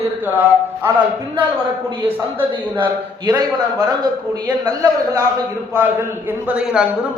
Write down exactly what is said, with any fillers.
இருக்கிறார். ஆனால் பின்னால் வரக்கூடிய சந்ததியினர் இறைவனை வணங்கக்கூடிய நல்லவர்களாக இருப்பார்கள் என்பதை நான் விரும்புகிறேன்.